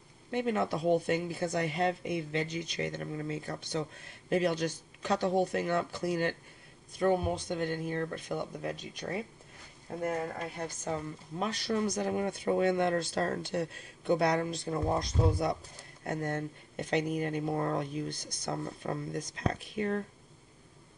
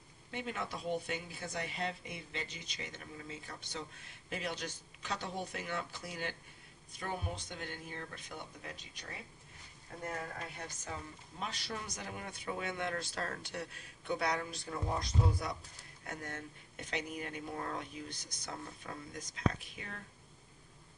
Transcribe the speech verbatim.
maybe not the whole thing, because I have a veggie tray that I'm going to make up, so maybe I'll just cut the whole thing up, clean it, throw most of it in here, but fill up the veggie tray. And then I have some mushrooms that I'm going to throw in that are starting to go bad. I'm just going to wash those up, and then if I need any more, I'll use some from this pack here.